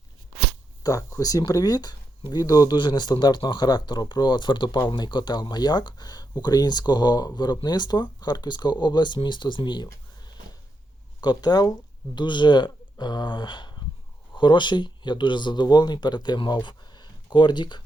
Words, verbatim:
Так, усім привіт! Відео дуже нестандартного характеру про твердопаливний котел «Маяк» українського виробництва, Харківська область, місто Зміїв. Котел дуже е, хороший, я дуже задоволений. Перед тим мав Кордік